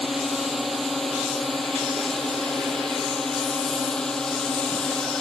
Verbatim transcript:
(no speech)